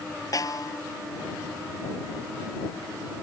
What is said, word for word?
(no speech)